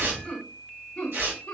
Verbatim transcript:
(no speech)